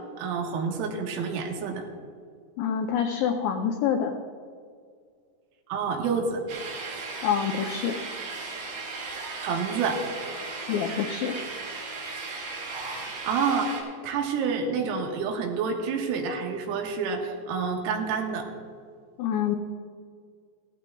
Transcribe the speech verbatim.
呃，红色它是什么颜色的？啊，它是黄色的。哦，柚子。哦，不是。橙子。也不是。哦，它是那种有很多汁水的，还是说是嗯、呃、干干的？嗯。